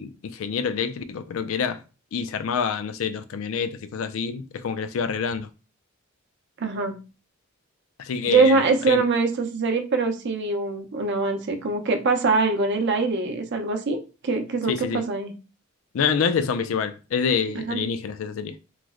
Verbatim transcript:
ingeniero eléctrico, creo que era, y se armaba, no sé, los camionetas y cosas así, es como que las iba arreglando. Ajá. Así Yo esa, que, esa no me he visto esa serie, pero sí vi un, un avance, como que pasa algo en el aire, ¿es algo así? ¿Qué, qué es lo sí, que sí, pasa sí. ahí? No, no es de zombies igual, es de Ajá. alienígenas esa serie.